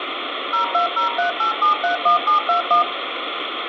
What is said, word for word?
(no speech)